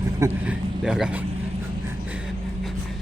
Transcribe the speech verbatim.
เดี๋ยวครับ